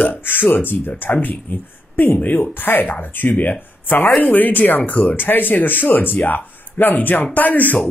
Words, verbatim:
的设计的产品并没有太大的区别，反而因为这样可拆卸的设计啊，让你这样单手